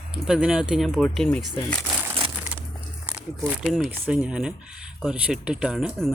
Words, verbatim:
അപ്പോൾ ഇതിനകത്ത് ഞാൻ പ്രോട്ടീൻ മിക്സാണ് ഈ പ്രോട്ടീൻ മിക്സ് ഞാൻ കുറച്ചിട്ടിട്ടാണ്